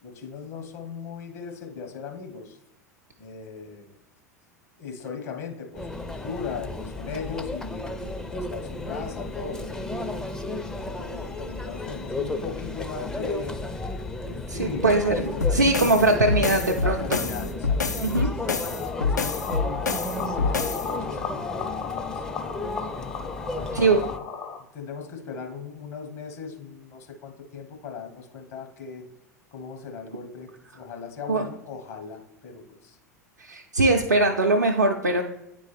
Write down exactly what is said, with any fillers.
Los chinos no son muy de, de hacer amigos, eh, históricamente, por su cultura, los medios, y la ciudad, sí, puede ser. Sí, como fraternidad de pronto. Sí. Tendremos que esperar un, unos meses, un, no sé cuánto tiempo, para darnos cuenta que cómo será el golpe. Ojalá sea bueno, ojalá, pero pues... Sí, esperando lo mejor, pero